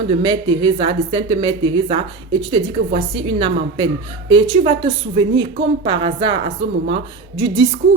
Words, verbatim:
de Mère Teresa, de Sainte Mère Teresa, et tu te dis que voici une âme en peine. Et tu vas te souvenir, comme par hasard à ce moment, du discours